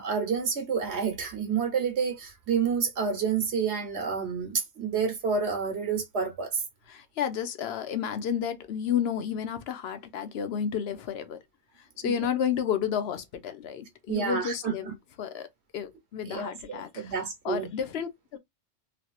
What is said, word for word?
urgency to act. Immortality removes urgency and um, therefore uh, reduce purpose. Yeah, just uh, imagine that you know even after heart attack you are going to live forever. So you're Yeah, not going to go to the hospital, right? You will yeah. just live for uh, with the heart Yes, yes, attack. that's Or true. different